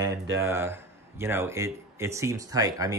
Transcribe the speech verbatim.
And, uh, you know, it, it seems tight. I mean,